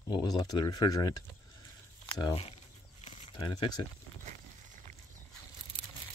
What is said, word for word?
what was left of the refrigerant. So, time to fix it.